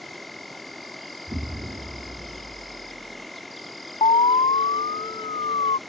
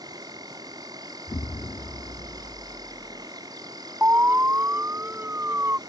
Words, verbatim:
(no speech)